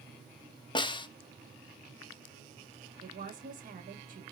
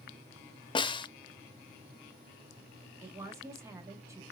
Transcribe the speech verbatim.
It was his habit to